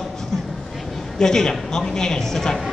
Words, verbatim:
Được chưa nhỉ? Nó nghe này, sật sật.